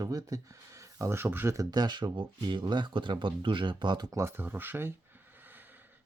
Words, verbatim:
живити. Але щоб жити дешево і легко, треба дуже багато вкласти грошей.